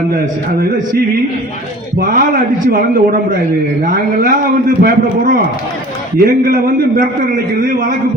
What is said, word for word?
அந்த அந்த இதை சீவி பால் அடிச்சு வளர்ந்த உடம்புடா இது. நாங்கெல்லாம் வந்து பயப்பட போறோம், எங்களை வந்து மிரட்ட நினைக்கிறது, வழக்கு